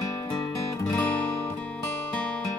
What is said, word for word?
(no speech)